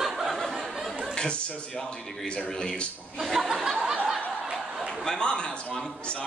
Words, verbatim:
Because sociology degrees are really useful. My mom has one, so